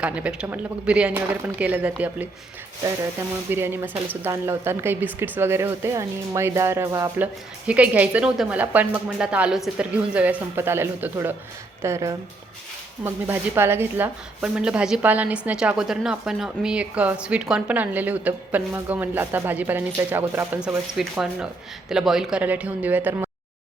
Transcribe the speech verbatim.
खाण्यापेक्षा म्हटलं मग बिर्याणी वगैरे पण केल्या जाते आपली, तर त्यामुळे बिर्याणी मसालासुद्धा आणला होता आणि काही बिस्किट्स वगैरे होते आणि मैदा रवा आपलं हे काही घ्यायचं नव्हतं मला, पण मग म्हटलं आता आलोच आहे तर घेऊन जाऊया, संपत आलेलं होतं थोडं, तर मग मी भाजीपाला घेतला. पण म्हटलं भाजीपाला निसण्याच्या अगोदर ना आपण मी एक स्वीटकॉर्न पण आणलेले होतं, पण मग म्हटलं आता भाजीपाला निसायच्या अगोदर आपण सगळं स्वीटकॉर्न त्याला बॉईल करायला ठेवून देऊया. तर मग